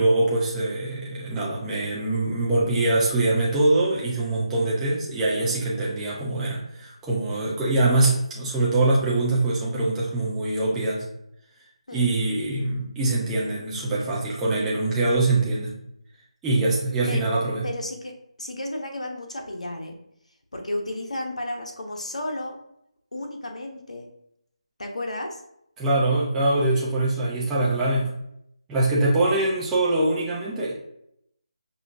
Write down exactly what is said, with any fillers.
Luego, pues eh, nada, me volví a estudiarme todo, hice un montón de test y ahí ya sí que entendía cómo era. Como, y además, sobre todo las preguntas, porque son preguntas como muy obvias Mm. y, y se entienden, es súper fácil. Con el enunciado se entiende. Y ya está, y al final Eh, aprobé. pero sí que, sí que es verdad que van mucho a pillar, ¿eh? Porque utilizan palabras como solo, únicamente. ¿Te acuerdas? Claro, claro, de hecho por eso ahí está la clave. Las que te ponen solo únicamente.